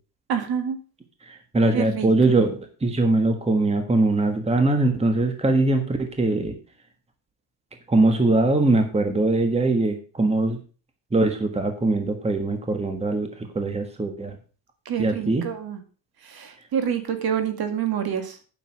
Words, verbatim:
Ajá, Me la qué hacía de pollo rico. yo, y yo me lo comía con unas ganas, entonces casi siempre que, que como sudado me acuerdo de ella y de cómo lo disfrutaba comiendo para irme corriendo al, al colegio a estudiar. Qué ¿Y a ti? rico. Qué rico, qué bonitas memorias.